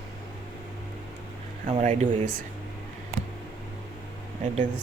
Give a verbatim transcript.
আমার আইডি হয়ে গেছে। এটা